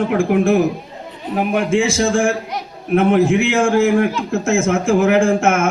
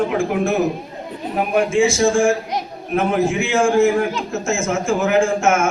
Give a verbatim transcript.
ಪಡ್ಕೊಂಡು ನಮ್ಮ ದೇಶದ ನಮ್ಮ ಹಿರಿಯರು ಏನಂತ ಸ್ವಾತಂತ್ರ್ಯ ಹೋರಾಡಿದಂಥ